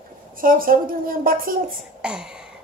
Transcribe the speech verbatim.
Saya bisa videonya unboxing.